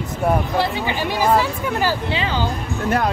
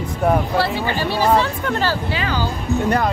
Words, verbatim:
stuff. Well, I mean, I mean the sun's coming up now. Now.